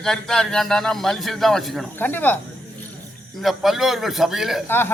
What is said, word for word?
கருத்தா இருக்காண்டானா மனுஷன் தான் வச்சுக்கணும் கண்டிப்பா. இந்த பல்லோர்கள் சபையில